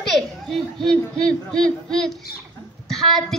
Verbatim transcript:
हाथ